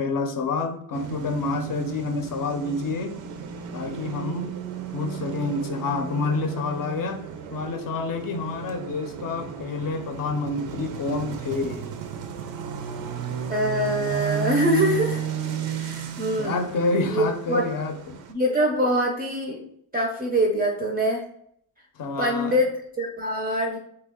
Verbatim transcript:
पहला सवाल, कंप्यूटर महाशय जी हमें सवाल दीजिए ताकि हम पूछ सकें इनसे। हाँ, तुम्हारे लिए सवाल आ गया। तुम्हारे लिए सवाल है कि हमारा देश का पहले प्रधानमंत्री कौन थे? याद कर याद कर याद ये तो बहुत ही टफ ही दे दिया तूने। पंडित जवाहर